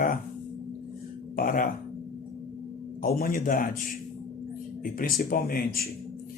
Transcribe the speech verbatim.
para a humanidade e principalmente